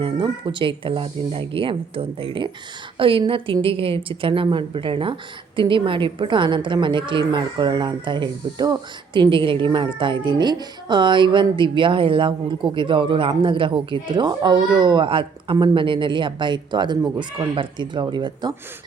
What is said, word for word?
ನಾನು ಪೂಜೆ ಇತ್ತಲ್ಲ ಅದರಿಂದಾಗಿ ಅವತ್ತು ಅಂತೇಳಿ ಇನ್ನು ತಿಂಡಿಗೆ ಚಿತ್ರಾನ್ನ ಮಾಡಿಬಿಡೋಣ, ತಿಂಡಿ ಮಾಡಿಟ್ಬಿಟ್ಟು ಆನಂತರ ಮನೆ ಕ್ಲೀನ್ ಮಾಡ್ಕೊಳ್ಳೋಣ ಅಂತ ಹೇಳಿಬಿಟ್ಟು ತಿಂಡಿಗೆ ರೆಡಿ ಮಾಡ್ತಾಯಿದ್ದೀನಿ. ಇವನ್ ದಿವ್ಯಾ ಎಲ್ಲ ಊರಿಗೆ ಹೋಗಿದ್ರು, ಅವರು ರಾಮನಗರ ಹೋಗಿದ್ದರು. ಅವರು ಅಮ್ಮನ ಮನೆಯಲ್ಲಿ ಹಬ್ಬ ಇತ್ತು, ಅದನ್ನು ಮುಗಿಸ್ಕೊಂಡು ಬರ್ತಿದ್ರು ಅವ್ರು ಇವತ್ತು.